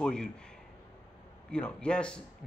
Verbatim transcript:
for you. You know, yes,